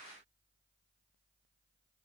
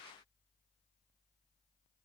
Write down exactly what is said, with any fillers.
(no speech)